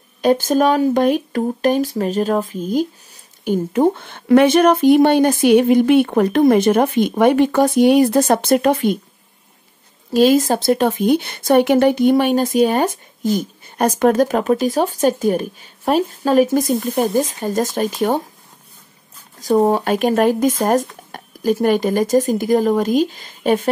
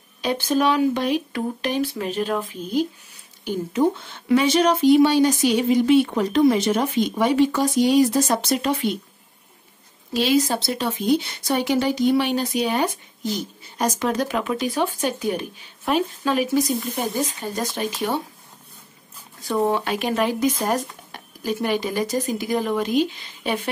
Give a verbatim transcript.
epsilon by two times measure of E into measure of E minus A will be equal to measure of E. Why? Because A is the subset of E. A is subset of E. So I can write E minus A as E as per the properties of set theory. Fine. Now let me simplify this. I'll just write here. So I can write this as, let me write L H S integral over E F